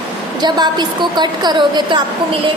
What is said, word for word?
जब आप इसको कट करोगे तो आपको मिलेगा